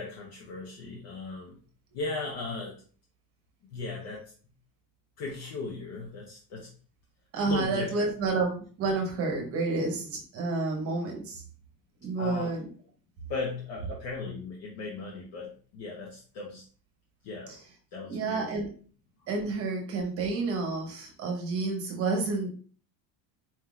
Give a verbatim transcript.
controversy. Um, yeah, uh, yeah, that's peculiar. That's that's a Uh-huh, little that was different. not a, one of her greatest uh, moments. Um, But but uh, apparently it made money. But yeah, that's that was yeah, that was yeah, weird. and and her campaign of of jeans wasn't